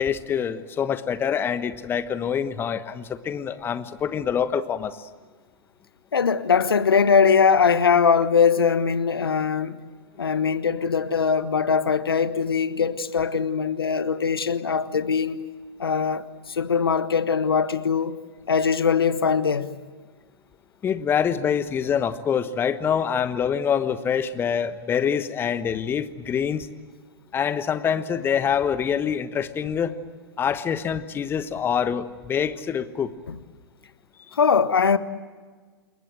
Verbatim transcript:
taste uh, so much better, and it's like knowing how i'm supporting the, I'm supporting the local farmers. Yeah, that, that's a great idea. I have always uh, been um, uh, maintained to that, uh, but if I try to the get stuck in when the rotation of the being uh, supermarket and what to do as usually find there. It varies by season, of course. Right now I'm loving all the fresh be- berries and leaf greens, and sometimes they have really interesting artisanal cheeses or baked cook. Oh, I